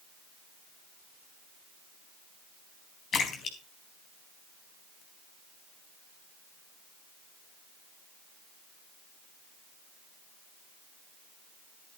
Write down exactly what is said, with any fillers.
(no speech)